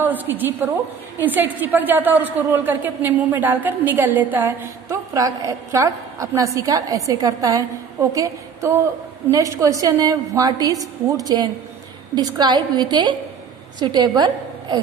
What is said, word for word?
और उसकी जीभ पर वो इंसेक्ट चिपक जाता है और उसको रोल करके अपने मुंह में डालकर निगल लेता है। तो फ्रॉग फ्रॉग अपना शिकार ऐसे करता है। ओके, तो नेक्स्ट क्वेश्चन है what is food chain, describe with a suitable